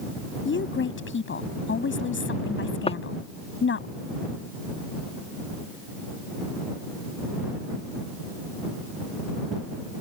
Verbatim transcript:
You great people always lose something by scandal. Not...